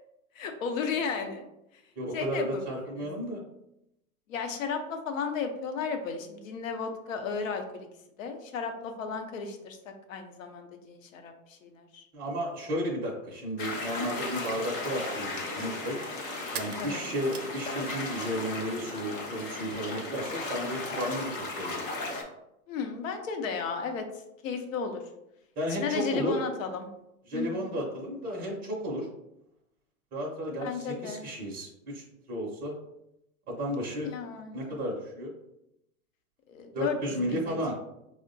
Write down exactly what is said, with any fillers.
Olur yani. Yok, o Şey de kadar da yapabilirsin. çarpılmayalım da. Ya şarapla falan da yapıyorlar ya böyle. Şimdi cinle vodka ağır alkol ikisi de. Şarapla falan karıştırsak aynı zamanda cin şarap bir şeyler. Ama şöyle bir dakika, şimdi normalde bir bardakta yapıyoruz unuttuk. Yani iş Evet. şey, iş yapımı üzerine böyle suyu, suyu falan yaparsak bence kulağına da çok şey olur. Hmm, bence de ya. Evet. Keyifli olur. Yani hem İçine de çok jelibon olur, atalım. Hı hı. jelibon da atalım da hem çok olur. Rahat rahat, gerçi Bence sekiz de. kişiyiz. üç litre olsa adam başı ne Yani kadar düşüyor? e, dört yüz dört yüz mili ml falan.